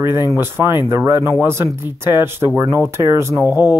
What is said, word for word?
Everything was fine. The retina wasn't detached. There were no tears, no holes.